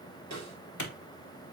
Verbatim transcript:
(no speech)